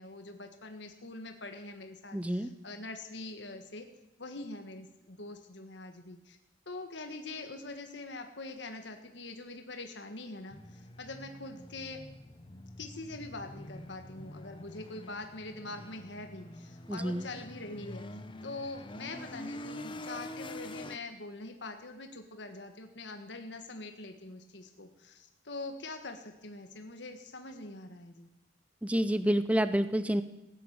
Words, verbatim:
वो जो बचपन में स्कूल में पढ़े हैं मेरे साथ जी। अ, नर्सरी अ, से, वही हैं मेरे स दोस्त जो हैं आज भी। तो कह लीजिए उस वज़ह से मैं आपको ये कहना चाहती हूँ कि ये जो मेरी परेशानी है ना, मतलब मैं खुद के किसी से भी बात नहीं कर पाती हूँ। अगर मुझे कोई बात मेरे दिमाग में है भी और वो जी। चल भी रही है, तो मैं पता नहीं क्यों चाहते हुए भी मैं बोल नहीं पाती और मैं चुप कर जाती हूँ, अपने अंदर ही ना समेट लेती हूँ उस चीज़ को। तो क्या कर सकती हूँ ऐसे? मुझे समझ नहीं आ रहा है। जी। जी, जी, बिल्कुल, आप बिल्कुल चिं